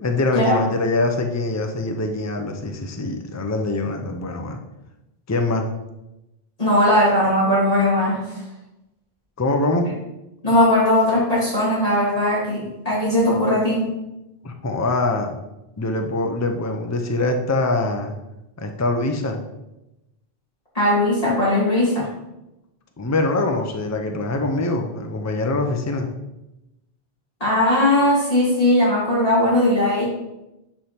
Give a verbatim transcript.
Mentira, mentira, Ya. mentira, ya sé quién, ya sé de quién habla, sí, sí, sí, hablan de Jonathan, bueno, bueno. ¿Quién más? No, la verdad, no me acuerdo de más. ¿Cómo, cómo? No me acuerdo de otras personas, la verdad. ¿Aquí, a quién se te ocurre a ti? Joa, yo le, puedo, le podemos decir a esta, a esta Luisa. A Luisa, ¿cuál es Luisa? Hombre, no la conoce, la que trabaja conmigo, la compañera de la oficina. Ah, sí, sí, ya me acordaba. Bueno, dile ahí.